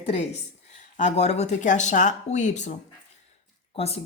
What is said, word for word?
três. Agora, eu vou ter que achar o y. Consegui